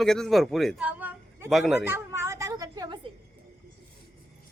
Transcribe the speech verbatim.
घेतच भरपूर आहेत बघणार आहे.